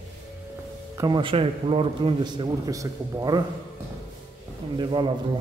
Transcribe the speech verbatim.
Cam așa e culoarul pe unde se urcă, se coboară, undeva la vreo